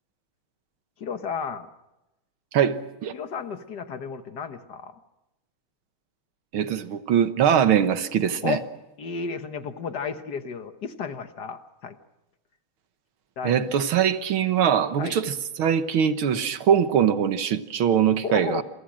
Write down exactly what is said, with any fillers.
ヒロさん、はい。ヒロさんの好きな食べ物って何ですか？えっとですね、僕、ラーメンが好きですね。お、いいですね。僕も大好きですよ。いつ食べました？はい。ラーメン。えっと、最近は、僕ちょっとはい。最近、ちょっと香港の方に出張の機会がおお、